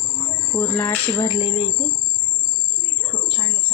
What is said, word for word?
पूर्ण अशी भरलेली आहे ती, खूप छान आहे.